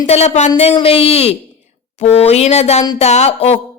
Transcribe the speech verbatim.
గంటల పందెం వెయ్యి పోయినదంతా ఒక్క